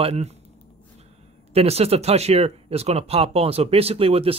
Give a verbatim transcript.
button. Then assistive touch here is going to pop on. So basically what this